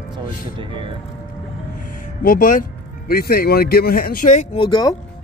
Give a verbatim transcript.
It's always good to hear. Well, bud, what do you think? You want to give him a handshake and we'll go?